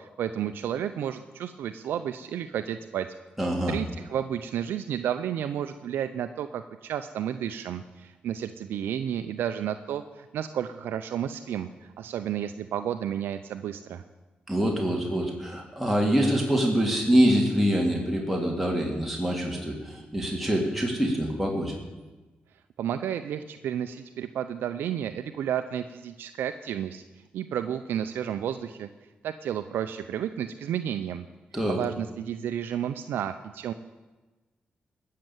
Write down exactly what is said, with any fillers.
поэтому человек может чувствовать слабость или хотеть спать. Ага. В-третьих, в обычной жизни давление может влиять на то, как часто мы дышим, на сердцебиение и даже на то, насколько хорошо мы спим, особенно если погода меняется быстро. Вот, вот, вот. А есть ли способы снизить влияние перепада давления на самочувствие, если человек чувствителен к погоде? Помогает легче переносить перепады давления регулярная физическая активность и прогулки на свежем воздухе. Так телу проще привыкнуть к изменениям. Так. Важно следить за режимом сна, питьем